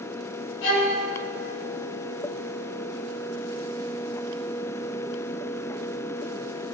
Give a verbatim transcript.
(no speech)